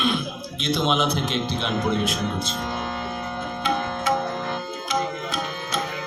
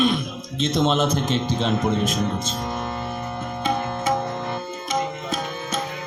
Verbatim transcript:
গীতমালা থেকে একটি গান পরিবেশন করছি।